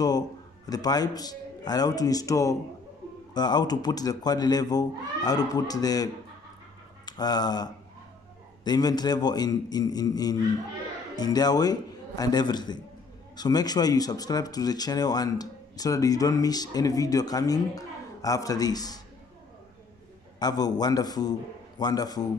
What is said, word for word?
install the pipes, and how to install, uh, how to put the quad level, how to put the uh, the event level in in in in in their way, and everything. So make sure you subscribe to the channel, and so that you don't miss any video coming after this. Have a wonderful, wonderful